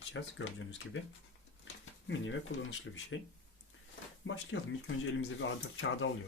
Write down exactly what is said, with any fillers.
Cihaz gördüğünüz gibi mini ve kullanışlı bir şey. Başlayalım. İlk önce elimize bir A dört kağıdı alıyoruz.